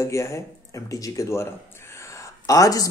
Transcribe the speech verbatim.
गया है M T G के द्वारा। आज इस